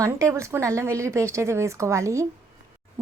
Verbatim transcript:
One table spoon అల్లం వెల్లుల్లి paste అయితే వేసుకోవాలి.